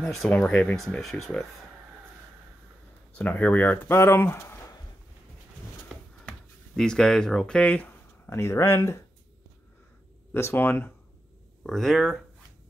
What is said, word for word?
That's the one we're having some issues with. So now here we are at the bottom. These guys are okay on either end. This one, we're there.